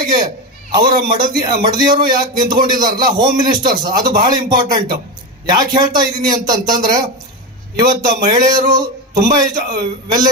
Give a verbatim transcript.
ಅವರ ಮಡದಿ ಮಡದಿಯವರು ಯಾಕೆ ನಿಂತ್ಕೊಂಡಿದಾರಲ್ಲ, ಹೋಮ್ ಮಿನಿಸ್ಟರ್ಸ್, ಅದು ಬಹಳ ಇಂಪಾರ್ಟೆಂಟ್. ಯಾಕೆ ಹೇಳ್ತಾ ಇದ್ದೀನಿ ಅಂತಂತಂದ್ರೆ ಇವತ್ತು ಮಹಿಳೆಯರು ತುಂಬ ವೆಲ್